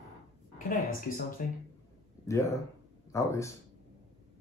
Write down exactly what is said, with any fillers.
Can I ask you something? Yeah, always.